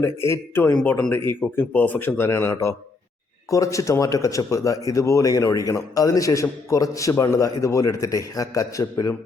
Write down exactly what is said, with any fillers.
ഏറ്റവും ഇമ്പോർട്ടൻ്റ് ഈ cooking perfection തന്നെയാണ് കേട്ടോ. കുറച്ച് ടൊമാറ്റോ കച്ചപ്പ് ഇതാ ഇതുപോലെ ഇങ്ങനെ ഒഴിക്കണം. അതിനുശേഷം കുറച്ച് ബണ്ണ് ഇതാ ഇതുപോലെ എടുത്തിട്ടേ ആ കച്ചപ്പിലും